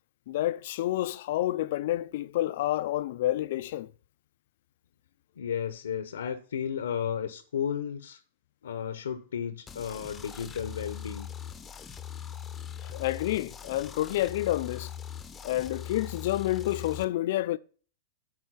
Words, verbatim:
That shows how dependent people are on validation. Yes, yes. I feel uh, schools uh, should teach uh, digital well-being. Agreed. I'm totally agreed on this. And kids jump into social media with